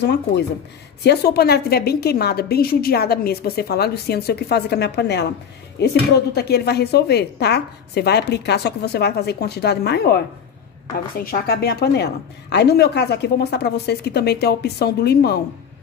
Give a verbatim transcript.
uma coisa. Se a sua panela estiver bem queimada, bem judiada mesmo, você falar, Luciana, não sei o que fazer com a minha panela. Esse produto aqui, ele vai resolver, tá? Você vai aplicar, só que você vai fazer quantidade maior. Pra você encharcar bem a panela. Aí, no meu caso aqui, vou mostrar pra vocês que também tem a opção do limão.